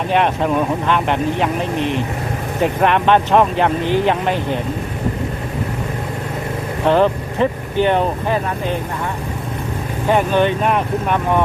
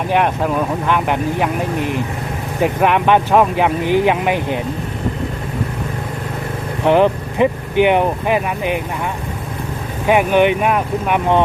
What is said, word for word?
เนี่ยถนนหนทางแบบนี้ยังไม่มีตึกรามบ้านช่องอย่างนี้ยังไม่เห็นเผลอพริบเดียวแค่นั้นเองนะฮะแค่เงยหน้าขึ้นมามอง